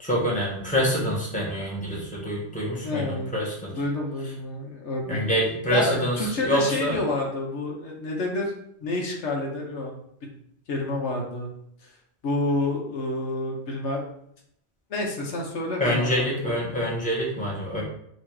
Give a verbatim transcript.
Çok önemli. Precedence deniyor İngilizce. Duy- duymuş muydun? He, Precedence. duydum duydum yani örnek. Yani ge- Ya precedence Türkçe'de şey yoksa diyorlardı, bu e, ne denir, ne işgal eder ya, bir kelime vardı. Bu e, bilmem. Neyse sen söyle, ben öncelik anlatayım. ön- öncelik mi acaba?